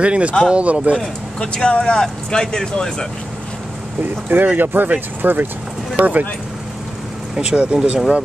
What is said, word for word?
Hitting this pole a little bit. There we go. Perfect. Perfect. Perfect. Make sure that thing doesn't rub.